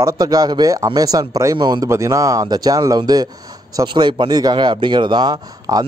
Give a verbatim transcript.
படத்துக்காகவே Amazon பிரைமை வந்து பார்த்திங்கன்னா அந்த சேனலில் வந்து சப்ஸ்கிரைப் பண்ணியிருக்காங்க அப்படிங்கிறது தான்.